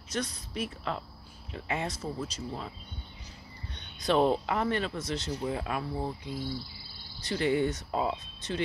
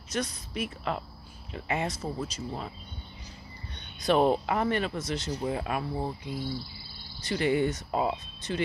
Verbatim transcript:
Just speak up and ask for what you want. So I'm in a position where I'm working two days off, two days